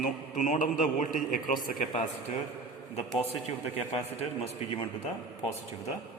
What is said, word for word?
No, to know down the voltage across the capacitor, the positive of the capacitor must be given to the positive of the